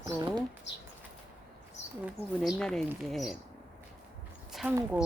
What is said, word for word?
있고, 이 부분 옛날에 이제 창고